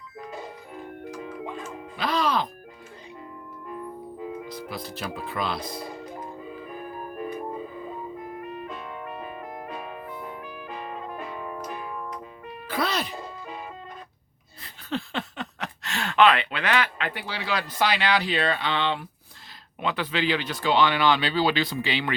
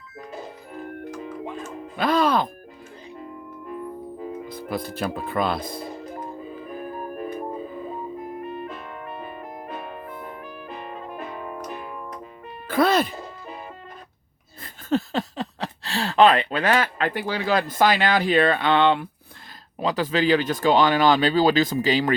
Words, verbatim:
Oh! I'm supposed to jump across. Crud! Alright, with that, I think we're going to go ahead and sign out here. Um, I want this video to just go on and on. Maybe we'll do some game reviews.